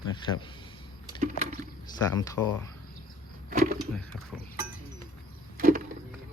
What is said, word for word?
นะครับสามท่อนะครับผม